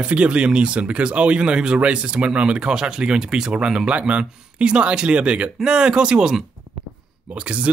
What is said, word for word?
Forgive Liam Neeson, because, oh, even though he was a racist and went around with the Kosh actually going to beat up a random black man, he's not actually a bigot. No, of course he wasn't. Well, it's because it's